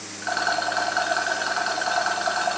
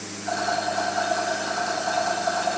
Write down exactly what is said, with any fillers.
(no speech)